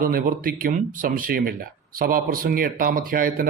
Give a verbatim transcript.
അത് നിവർത്തിക്കും, സംശയമില്ല. സഭാപ്രസംഗി എട്ടാം അധ്യായത്തിന്റെ